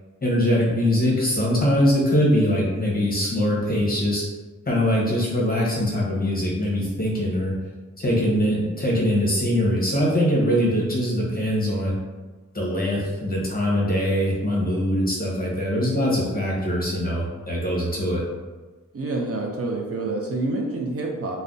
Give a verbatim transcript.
energetic music. Sometimes it could be like maybe slower pace, just kind of like just relaxing type of music, maybe thinking or taking it taking in the scenery. So I think it really de- just depends on the length, the time of day, my mood and stuff like that. There's lots of factors, you know, that goes into it. Yeah, no, I totally feel that. So you mentioned hip hop.